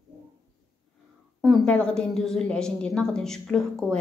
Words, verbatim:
ومن بعد غادي ندوزو للعجين ديالنا، غادي نشكلوه كوير.